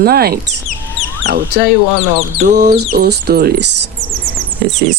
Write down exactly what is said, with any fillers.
Tonight, I will tell you one of those old stories. This is